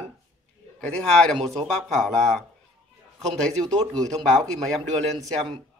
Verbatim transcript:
Cái thứ hai là một số bác bảo là không thấy YouTube gửi thông báo khi mà em đưa lên xem